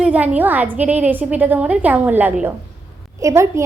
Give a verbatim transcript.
জানিও আজকের এই রেসিপিটা তোমাদের কেমন লাগলো। এবার